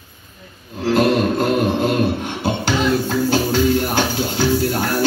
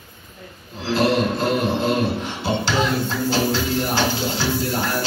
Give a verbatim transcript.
اه اه اه ابطال الجمهوريه عبد حدود العالم.